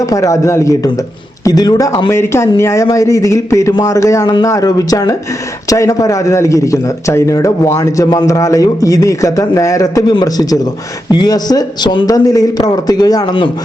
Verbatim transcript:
പരാതി നൽകിയിട്ടുണ്ട്. ഇതിലൂടെ അമേരിക്ക അന്യായമായ രീതിയിൽ പെരുമാറുകയാണെന്ന് ആരോപിച്ചാണ് ചൈന പരാതി നൽകിയിരിക്കുന്നത്. ചൈനയുടെ വാണിജ്യ മന്ത്രാലയവും ഈ നീക്കത്തെ നേരത്തെ വിമർശിച്ചിരുന്നു. യു എസ് സ്വന്തം നിലയിൽ പ്രവർത്തിക്കുകയാണെന്നും